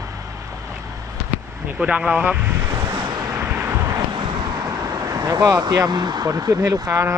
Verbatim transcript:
นี่โกดังเราครับแล้วก็เตรียมขนขึ้นให้ลูกค้านะครับ